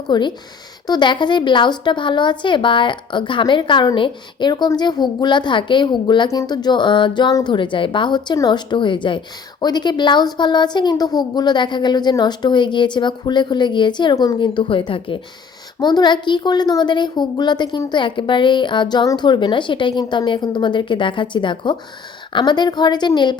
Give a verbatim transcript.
করি। তো দেখা যায় ব্লাউজটা ভালো আছে বা ঘামের কারণে এরকম যে হুকগুলা থাকে এই হুকগুলা কিন্তু জং ধরে যায় বা হচ্ছে নষ্ট হয়ে যায়। ওইদিকে ব্লাউজ ভালো আছে কিন্তু হুকগুলো দেখা গেল যে নষ্ট হয়ে গিয়েছে বা খুলে খুলে গিয়েছে, এরকম কিন্তু হয়ে থাকে। বন্ধুরা কি করলে তোমাদের এই হুকগুলোতে কিন্তু একেবারেই জং ধরবে না সেটাই কিন্তু আমি এখন তোমাদেরকে দেখাচ্ছি। দেখো আমাদের ঘরে যে নেল